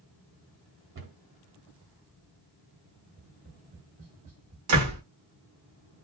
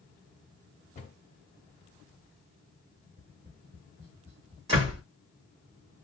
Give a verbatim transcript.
(no speech)